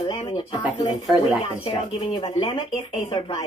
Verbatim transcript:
Lemon, you're back even further back in Cheryl giving you, but lemon is a surprise.